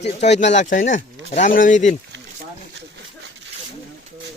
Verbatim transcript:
चैतमा लाग्छ हैन रामनवमी दिन